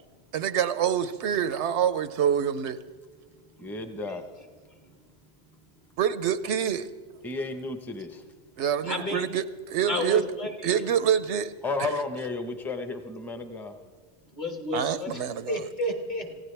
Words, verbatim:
And they got an old spirit. I always told him that. Good dog. Pretty good kid. He ain't new to this. Yeah, I mean, pretty good. He's he, he good legit. Hold on, hold on, Mario. We're trying to hear from the man of God. What's, what's, I am the man of God.